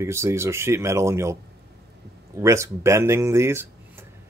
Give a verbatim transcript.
because these are sheet metal and you'll risk bending these.